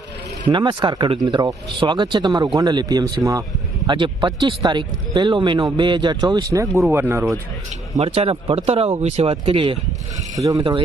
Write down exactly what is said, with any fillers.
નમસ્કાર ખેડૂત મિત્રો, સ્વાગત છે તમારું ગોંડલ એપીએમસીમાં। આજે પચીસ તારીખ પહેલો મહિનો બે હજાર ચોવીસને ગુરુવારના રોજ મરચાના પડતર આવક વિશે વાત કરીએ તો જો મિત્રો